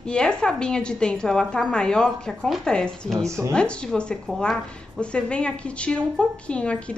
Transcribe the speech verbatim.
e essa abinha de dentro, ela tá maior, que acontece assim? Isso. Antes de você colar, você vem aqui, tira um pouquinho aqui